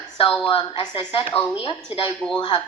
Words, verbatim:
So um, as I said earlier, today we will have